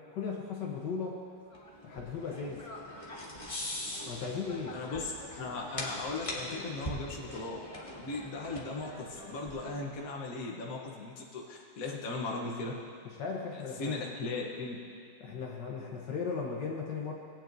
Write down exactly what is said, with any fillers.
كل ما حصل بطوله هتجيب اساس. انت عايزين ايه؟ انا بص انا انا اقول لك على فكره ان هو ما جابش بطولات دي، ده هل ده موقف برضه اهن كده عمل ايه؟ ده موقف ان انتوا في الاخر تعملوا مع راجل كده؟ مش عارف احنا فين الاخلاق؟ فين احنا احنا احنا فريرة لما جينا تاني مره